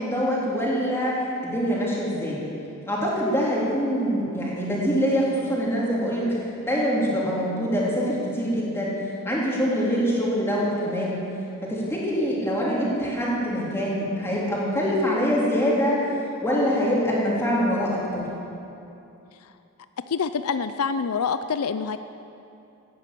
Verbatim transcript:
دوت ولا الدنيا ماشيه ازاي؟ اعتقد ده هيكون يعني بديل ليا، خصوصا ان انا زي ما بقول لك دايما مش ببقى موجوده، بسافر كتير جدا، عندي شغل غير الشغل دوت كمان. فتفتكري لو انا جبت حد مكاني هيبقى مكلف عليا زياده ولا هيبقى المنفعه من وراه اكتر؟ أكيد هتبقى المنفعة من وراه أكتر، لإنه